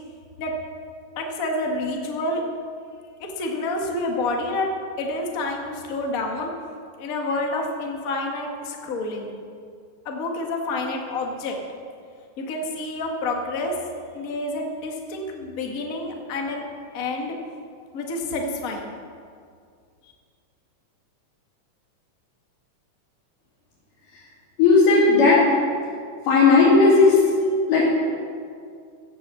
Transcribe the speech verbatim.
that acts as a ritual. It signals to a body that it is time to slow down in a world of infinite scrolling. A book is a finite object. You can see your progress. There is a distinct beginning and an end which is satisfying. You said that finiteness is like